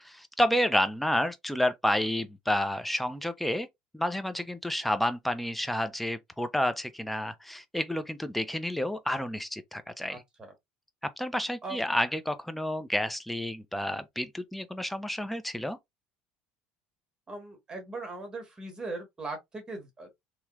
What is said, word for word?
তবে রান্নার চুলার পাইপ বা সংযোগে মাঝে মাঝে কিন্তু সাবান পানির সাহায্যে ফোঁটা আছে কিনা এগুলো কিন্তু দেখে নিলেও আরো নিশ্চিত থাকা যায়। আচ্ছা। আপনার বাসায় কি আম আগে কখনো গ্যাস লিক বা বিদ্যুৎ নিয়ে কোনো সমস্যা হয়েছিল? আম একবার আমাদের ফ্রিজের প্লাগ থেকে